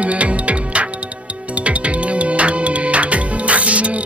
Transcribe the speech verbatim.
meu.